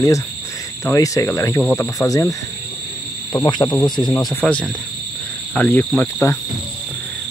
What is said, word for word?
Beleza? Então é isso aí, galera. A gente vai voltar pra fazenda pra mostrar pra vocês a nossa fazenda. Ali como é que tá